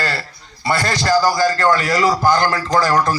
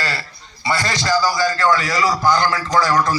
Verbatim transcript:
మహేష్ యాదవ్ గారికి వాళ్ళు ఏలూరు పార్లమెంట్ కూడా ఇవ్వటం